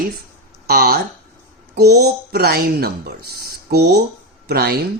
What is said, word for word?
are co-prime numbers. Co-prime